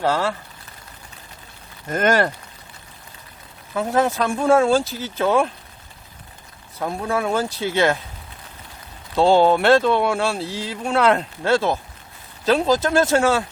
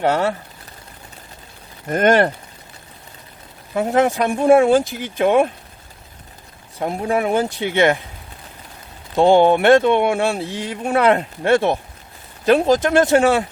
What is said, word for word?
아, 네. 항상 삼분할 원칙 있죠. 삼분할 원칙에 또 매도는 이분할 매도. 정고점에서는